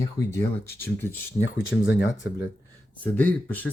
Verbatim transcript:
Нехуй делать, чим тут, нехуй чим заняться, блядь. Сиди і пиши